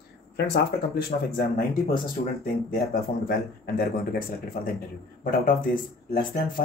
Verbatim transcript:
Friends, after completion of exam, ninety percent students think they have performed well and they are going to get selected for the interview. But out of this, less than five